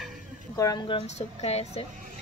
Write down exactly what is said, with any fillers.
গৰম গৰম চুপ খাই আছে